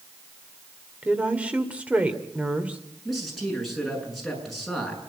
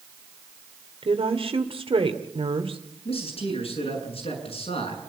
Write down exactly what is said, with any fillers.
Did I shoot straight, nurse? Missus Teeter stood up and stepped aside.